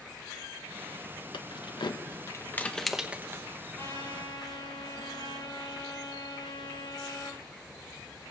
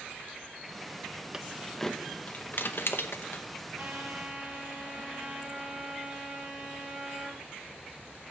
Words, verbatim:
(no speech)